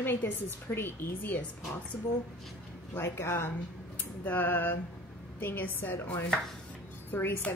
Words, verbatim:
Make this as pretty easy as possible. Like um, the thing is set on three seventy.